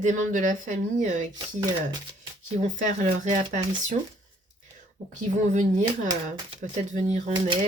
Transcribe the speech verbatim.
des membres de la famille euh, qui, euh, qui vont faire leur réapparition ou qui vont venir, euh, peut-être venir en aide.